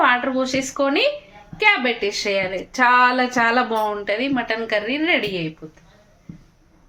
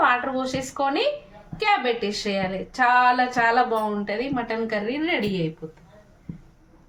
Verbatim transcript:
Water పోసేసుకొని cap పెట్టేసేయాలి. చాలా చాలా బాగుంటుంది. మటన్ కర్రీ రెడీ అయిపోతుంది.